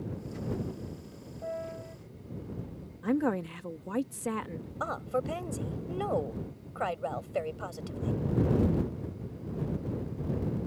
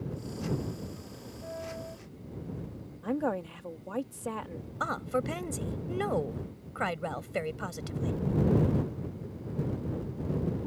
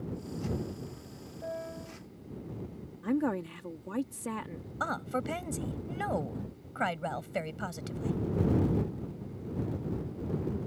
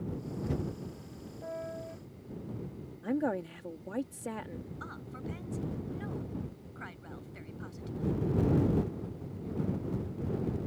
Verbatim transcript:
I'm going to have a white satin. Ah, for Pansy. No, cried Ralph very positively.